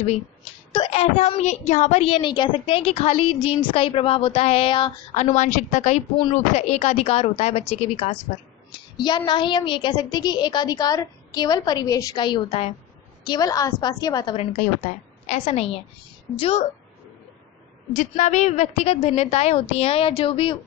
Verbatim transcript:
भी। तो ऐसे हम ये यहाँ पर ये नहीं कह सकते हैं कि खाली जीन्स का ही प्रभाव होता है या अनुवांशिकता का ही पूर्ण रूप से एकाधिकार होता है बच्चे के विकास पर, या ना ही हम ये कह सकते कि एकाधिकार केवल परिवेश का ही होता है, केवल आसपास के वातावरण का ही होता है। ऐसा नहीं है। जो जितना भी व्यक्तिगत भिन्नताएं होती हैं या जो भी